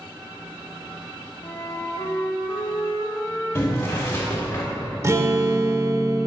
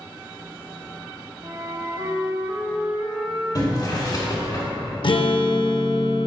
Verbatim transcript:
(no speech)